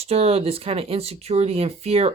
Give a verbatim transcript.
stir this kind of insecurity and fear